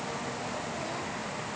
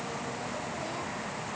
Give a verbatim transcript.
(no speech)